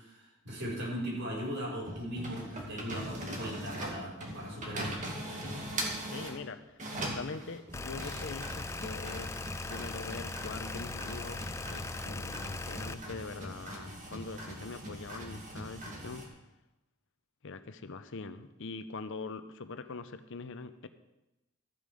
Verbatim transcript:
¿Recibiste algún tipo de ayuda o tú mismo te ayudas por tu cuenta para, para superarlo? Sí, mira, justamente yo puse primero ver cuánto era que de verdad, cuando la gente me apoyaba en esta decisión, era que sí lo hacían. Y cuando supe reconocer quiénes eran